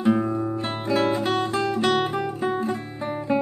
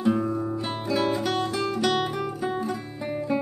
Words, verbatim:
(no speech)